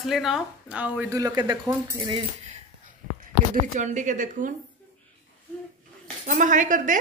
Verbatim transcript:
असले न आउ दु लोग के देखून ये दुई चंडी के देखून मामा हाय कर दे।